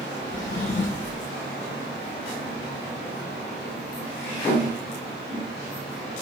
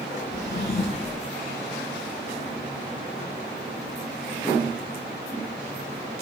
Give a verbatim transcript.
(no speech)